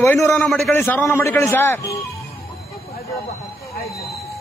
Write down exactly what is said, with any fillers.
ಐನೂರನ ಮಾಡಿ ಕಳಿಸಿ, ಸಾವಿರನ ಮಾಡಿ ಕಳಿಸಿ ಸರ್.